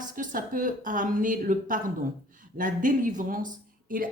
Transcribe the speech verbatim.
parce que ça peut amener le pardon, la délivrance et